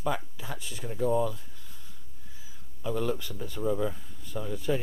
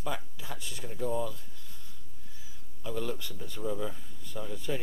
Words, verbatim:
back hatch is going to go on. I'm going to loop some bits of rubber, so I'm going to turn